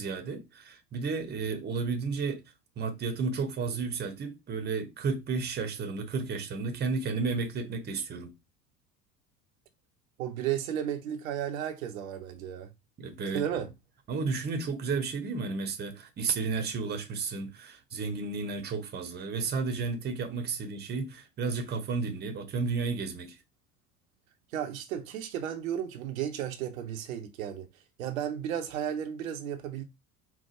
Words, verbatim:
ziyade. Bir de e, olabildiğince maddiyatımı çok fazla yükseltip böyle kırk beş yaşlarımda, kırk yaşlarımda kendi kendime emekli etmek de istiyorum. O bireysel emeklilik hayali herkeste var bence ya. Değil Evet. mi? Ama düşünün, çok güzel bir şey değil mi? Hani mesela istediğin her şeye ulaşmışsın. Zenginliğin hani çok fazla. Ve sadece hani tek yapmak istediğin şey birazcık kafanı dinleyip atıyorum dünyayı gezmek. Ya işte keşke ben diyorum ki bunu genç yaşta yapabilseydik yani. Ya ben biraz hayallerimin birazını yapabil